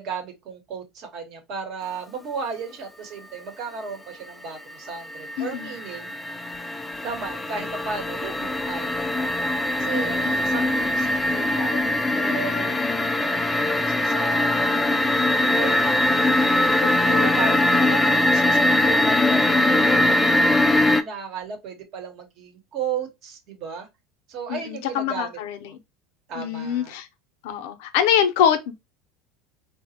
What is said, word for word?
Gamit kong quote sa kanya para mabuhayan siya at the same time magkakaroon pa siya ng bagong sound trip or meaning naman kahit papaano kasi isang nakakala pwede palang maging quotes, di ba? So, ayun yung Tsaka ginagamit mo. makaka-relate. Tama. Mm. Oo. Ano yun, quote